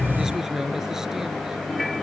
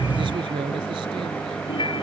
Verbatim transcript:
This was known as the Steamers.